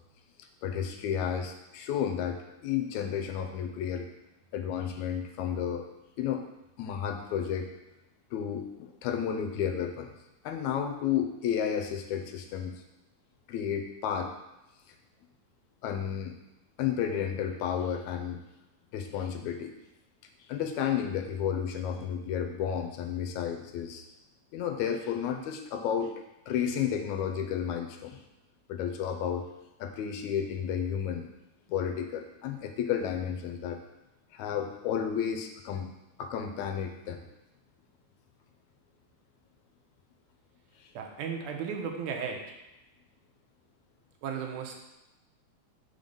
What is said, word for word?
But history has shown that each generation of nuclear advancement, from the you know Mahat project to thermonuclear weapons and now to A I assisted systems, create path un, unprecedented power and responsibility. Understanding the evolution of nuclear bombs and missiles is, you know, therefore not just about tracing technological milestone, but also about appreciating the human, political, and ethical dimensions that have always accom- accompanied them. Yeah, and I believe looking ahead, one of the most